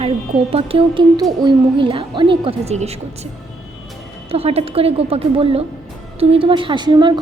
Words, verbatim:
আর গোপাকেও কিন্তু ওই মহিলা অনেক কথা জিজ্ঞেস করছে। তো হঠাৎ করে গোপাকে বলল, তুমি তোমার শাশুড়িমার